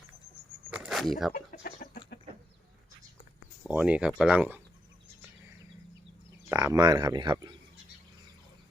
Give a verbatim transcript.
ดีครับอ๋อนี่ครับกำลังตามมานะครับนี่ครับ